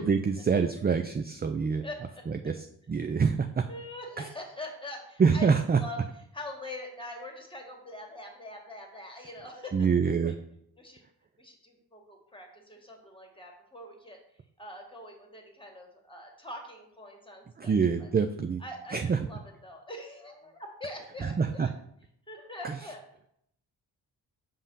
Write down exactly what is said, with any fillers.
biggest satisfaction. So yeah, I feel like that's yeah. I just love how late at night we're just kinda go blah, blah, blah, blah, blah, you know? Yeah. We should we should do vocal practice or something like that before we get, uh, going with any kind of, uh, talking points on stuff, Yeah, but definitely. I I just love it though.